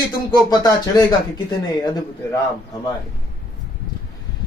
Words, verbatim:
तुमको पता चलेगा कि कितने अद्भुत राम हमारे।